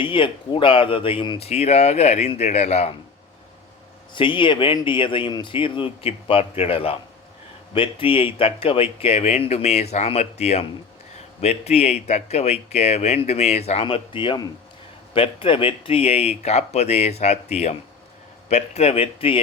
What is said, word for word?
செய்யக்கூடாததையும் சீராக அறிந்திடலாம், செய்ய வேண்டியதையும் சீர்தூக்கி பார்த்திடலாம். வெற்றியை தக்க வைக்க வேண்டுமே சாமர்த்தியம், வெற்றியை தக்க வைக்க வேண்டுமே சாமர்த்தியம், பெற்ற வெற்றியை காப்பதே சாத்தியம், பெற்ற வெற்றியை